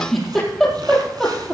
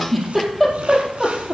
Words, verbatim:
(no speech)